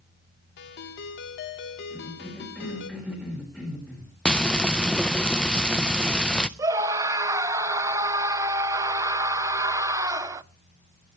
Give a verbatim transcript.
(no speech)